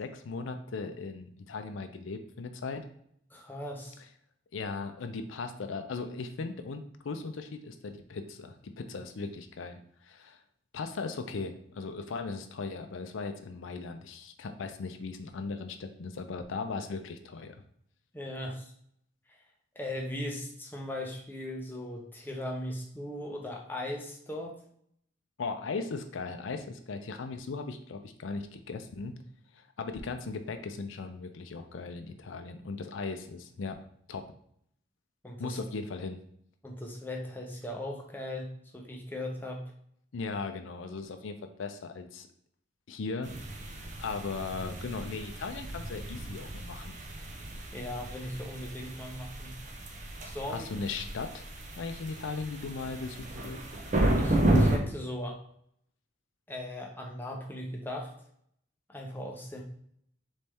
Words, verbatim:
sechs Monate in Italien mal gelebt für eine Zeit. Krass. Ja, und die Pasta da. Also ich finde, der un- größte Unterschied ist da die Pizza. Die Pizza ist wirklich geil. Pasta ist okay. Also vor allem ist es teuer, weil es war jetzt in Mailand. Ich kann, weiß nicht, wie es in anderen Städten ist, aber da war es wirklich teuer. Ja. Äh, wie ist zum Beispiel so Tiramisu oder Eis dort? Oh, Eis ist geil, Eis ist geil. Tiramisu habe ich, glaube ich, gar nicht gegessen. Aber die ganzen Gebäcke sind schon wirklich auch geil in Italien. Und das Eis ist, ja, top. Und Muss auf das, jeden Fall hin. und das Wetter ist ja auch geil, so wie ich gehört habe. Ja, genau. Also es ist auf jeden Fall besser als hier. Aber genau, nee, Italien kannst du ja easy auch machen. Ja, will ich ja unbedingt mal machen. Hast du Sonst, eine Stadt eigentlich in Italien, die du mal besuchen willst? ich, ich hätte so äh, an Napoli gedacht, einfach aus dem